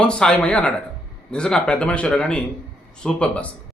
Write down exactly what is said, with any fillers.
సాయమయ్య అన్నాడట. నిజంగా పెద్ద మనిషి కానీ సూపర్ బస్.